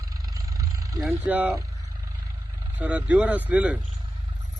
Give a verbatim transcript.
यांच्या सरहद्दीवर असलेलं